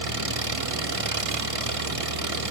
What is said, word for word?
(no speech)